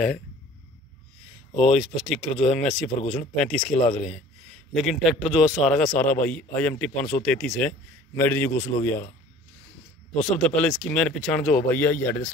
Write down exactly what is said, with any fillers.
है और इस पर स्टिकर जो है मैसी फर्गूसन पैंतीस के लाग रहे हैं। लेकिन ट्रैक्टर जो है सारा का सारा भाई आई एम टी पाँच सौ तैंतीस है, मेड इन यूगोस्लाविया। तो सबसे पहले इसकी मेन पहचान जो हो भाई है ये